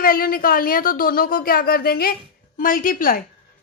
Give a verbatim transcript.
Value निकालनी है तो दोनों को क्या कर देंगे, मल्टीप्लाई।